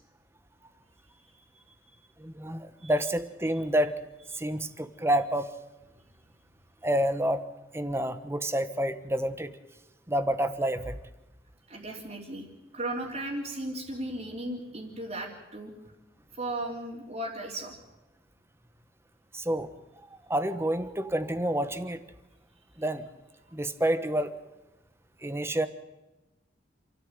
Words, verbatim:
That's a theme that seems to crap up a lot in uh, good sci-fi, doesn't it? The butterfly effect. Uh, Definitely. Chronogram seems to be leaning into that too, from what I saw. So, are you going to continue watching it then, despite your initial